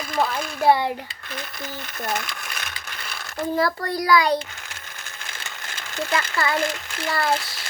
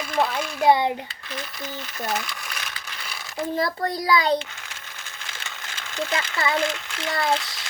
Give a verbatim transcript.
mo under. Dito. Ayun nga po yung light. Kita ka ng flash.